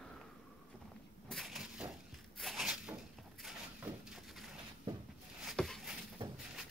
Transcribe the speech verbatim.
(no speech)